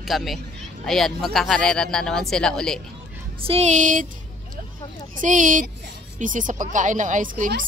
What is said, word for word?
Kami. Ayan, magkakarera na naman sila uli. Sid! Sid! Busy sa pagkain ng ice cream.